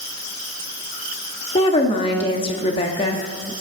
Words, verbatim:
Never mind, answered Rebecca.